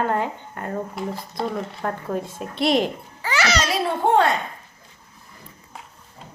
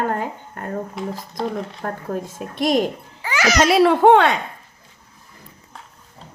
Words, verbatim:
নাই আৰু হুলস্থুল উৎপাত কৰি দিছে কি এফালে নোহোৱাই